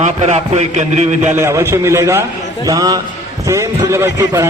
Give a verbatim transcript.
वहाँ पर आपको एक केंद्रीय विद्यालय अवश्य मिलेगा जहाँ सेम सिलेबस की पढ़ाई